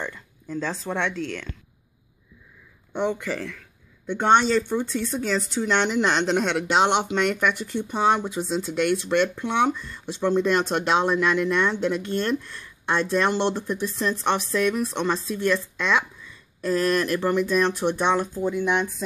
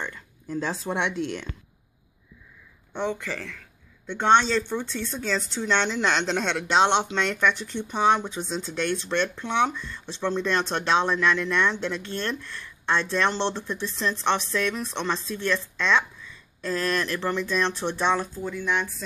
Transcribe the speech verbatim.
And that's what I did. Okay. The Garnier Fructis, again, is two ninety-nine. Then I had a dollar off manufacturer coupon, which was in today's Red Plum, which brought me down to a dollar ninety-nine. Then again, I downloaded the fifty cents off savings on my C V S app, and it brought me down to a dollar forty-nine.